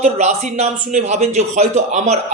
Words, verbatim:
রাশির নাম শুনে ভাবেন যে হয়তো আমার